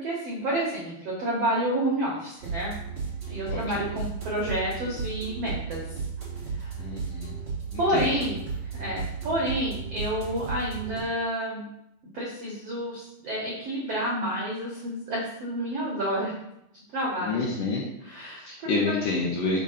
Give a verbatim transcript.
Porque assim, por exemplo, eu trabalho home office, né? E eu okay. trabalho com projetos e metas. Porém, é, porém, eu ainda preciso é, equilibrar mais essas, essas minhas horas de trabalho. Uhum. Eu entendo. Eu